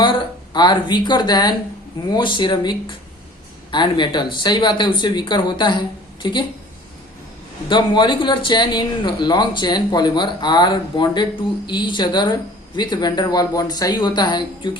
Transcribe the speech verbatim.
Are weaker then most ceramic and metal, सही बात है, उससे वीकर होता है, ठीक है। The molecular chain in long chain polymer are bonded to each other with van der वाल बॉन्ड, सही होता है क्योंकि